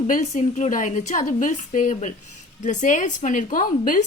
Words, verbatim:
Bills include ஆயிருந்துச்சு, அது bills payable. இதுல sales பண்ணிருக்கோம், பில்ஸ்